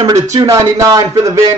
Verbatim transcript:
number to two ninety-nine for the Van